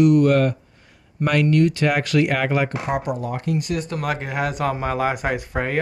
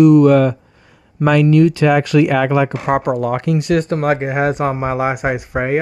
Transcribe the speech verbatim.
too uh, minute to actually act like a proper locking system like it has on my life-size Freya.